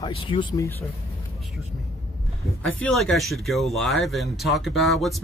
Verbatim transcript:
Uh, excuse me, sir. Excuse me. I feel like I should go live and talk about what's